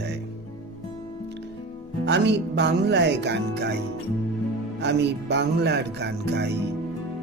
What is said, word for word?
আমি বাংলায় গান গাই, আমি বাংলার গান গাই।